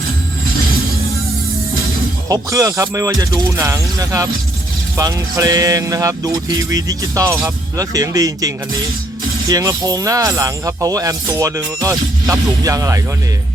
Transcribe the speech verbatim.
ครบเครื่องครับไม่ว่าจะดูหนังนะครับฟังเพลงนะครับดูทีวีดิจิตอลครับแล้วเสียงดีจริงๆคันนี้เพียงลำโพงหน้าหลังครับ power amp ตัวหนึ่งแล้วก็ซับหลุมยางอะไหล่เท่านั้นเอง